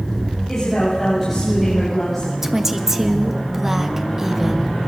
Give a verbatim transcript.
Isabel fell to smoothing her gloves. twenty-two, black, even.